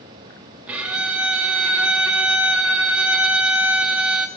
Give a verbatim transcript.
(no speech)